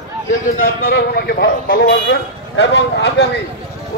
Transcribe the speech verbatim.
সেই জন্য আপনারা ওনাকে ভালোবাসবেন এবং আগামী